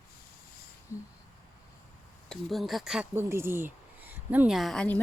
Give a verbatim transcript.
ถึงเบิ่งคักๆเบิ่งดีๆน้ำยาอันนี้